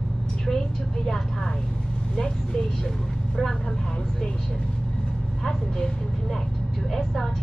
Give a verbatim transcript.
Train to Payathai. Next station, Ramkhamhaeng Station. Passengers can connect to S R T